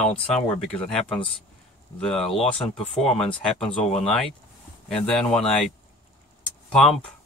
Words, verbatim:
out somewhere because it happens, the loss in performance happens overnight, and then when I pump